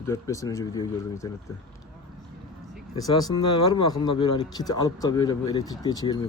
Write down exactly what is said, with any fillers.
dört beş sene önce video gördüm internette. Esasında var mı aklında böyle hani kit alıp da böyle bu elektrikliye çevirmek